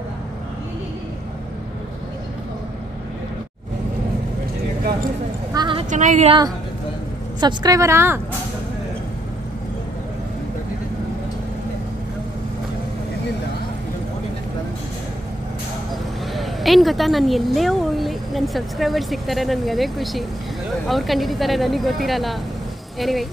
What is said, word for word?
ಹಾ ಹಾ ಚೆನ್ನಾಗಿದ್ದೀರಾ? ಸಬ್ಸ್ಕ್ರೈಬರಾ? ಏನು ಗೊತ್ತಾ, ನಾನು ಎಲ್ಲೇ ಹೋಗಲಿ ನನ್ನ ಸಬ್ಸ್ಕ್ರೈಬರ್ ಸಿಗ್ತಾರೆ, ನನಗೆ ಅದೇ ಖುಷಿ. ಅವ್ರು ಕಂಡಿಡಿತಾರೆ, ನನಗೆ ಗೊತ್ತಿರಲ್ಲ. ಎನಿವೇ